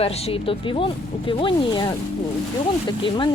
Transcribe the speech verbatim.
Перший то півон, півонія, півон такий в мене